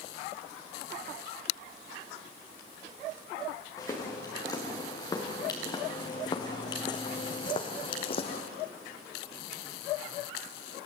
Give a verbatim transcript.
(no speech)